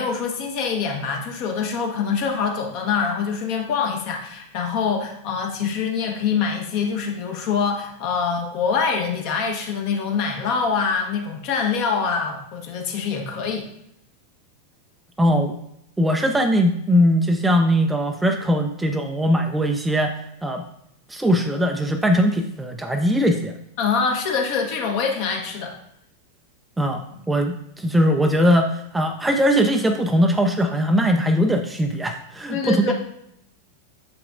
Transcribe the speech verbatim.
没有说新鲜一点吧，就是有的时候可能正好走到那儿，然后就顺便逛一下。然后呃，其实你也可以买一些，就是比如说呃，国外人比较爱吃的那种奶酪啊，那种蘸料啊，我觉得其实也可以。哦，我是在那嗯，就像那个 Freshco 这种，我买过一些呃速食的，就是半成品的炸鸡这些。啊，是的，是的，这种我也挺爱吃的。啊，我就是我觉得啊，而且而且这些不同的超市好像还卖的还有点区别，不同。对对对。